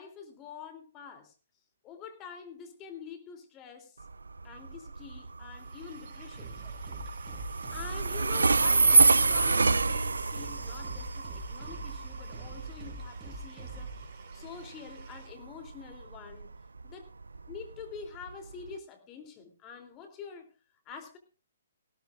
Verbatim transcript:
is gone past. Over time, this can lead to stress, anxiety, and even depression. And you know why unemployment today is seen not just as economic issue, but also you have to see as a social and emotional one that need to be have a serious attention. And what's your aspect?